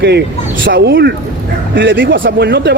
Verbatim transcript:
que Saúl le dijo a Samuel, no te